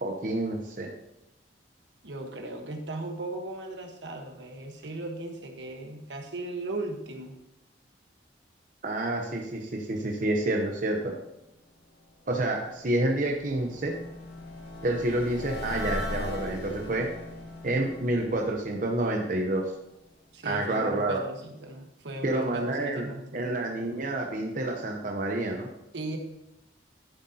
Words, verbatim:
o quince. Yo creo que estás un poco como atrasado, pues es el siglo quince, que es casi el último. Ah, sí, sí, sí, sí, sí, sí, es cierto, es cierto. O sea, si es el día quince del siglo quince, ah, ya, ya me acordé, entonces fue en mil cuatrocientos noventa y dos. Sí, Ah, fue en claro, claro. mil cuatrocientos, ¿no? Fue en Que lo manda en, mil cuatrocientos noventa y dos. en la Niña, la Pinta y la Santa María, ¿no? Y